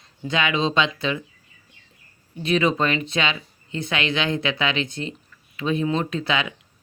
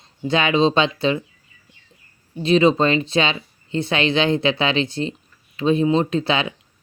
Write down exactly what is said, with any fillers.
जाड व पातळ झिरो पॉईंट चार ही साईज आहे त्या तारेची व ही मोठी तार